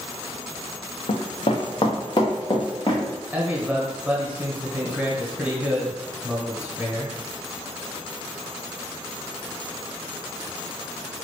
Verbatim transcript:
Everybody seems to think Grant is pretty good, mumbled Springer.